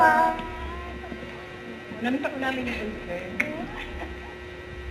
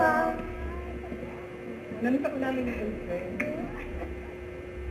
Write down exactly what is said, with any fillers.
Namita ko namin yung boyfriend.